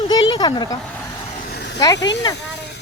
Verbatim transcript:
तेल नाही खाणार का? काय खाईन ना.